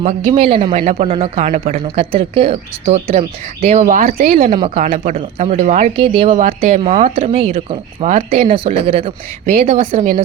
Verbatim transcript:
மகிமையில் நம்ம என்ன பண்ணணும், காணப்படணும். கர்த்தருக்கு ஸ்தோத்திரம். தேவ வார்த்தையில் நம்ம காணப்படணும். நம்மளுடைய வாழ்க்கையை தேவ வார்த்தையை மாத்திரமே இருக்கணும். வார்த்தை என்ன சொல்லுகிறது, வேத வசனம் என்ன